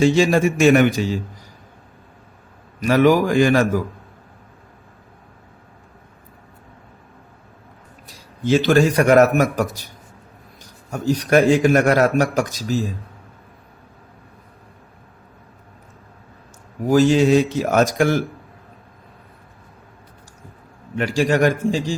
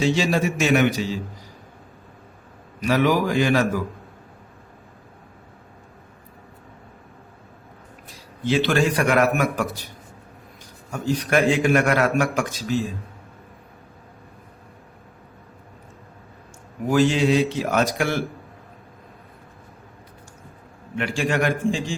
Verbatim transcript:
चाहिए ना तो देना भी चाहिए, ना लो या ना दो। ये तो रही सकारात्मक पक्ष। अब इसका एक नकारात्मक पक्ष भी है, वो ये है कि आजकल लड़कियां क्या करती हैं कि